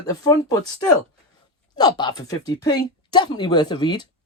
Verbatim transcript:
at the front, but still, not bad for fifty p. Definitely worth a read.